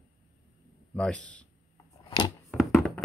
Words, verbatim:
Nice.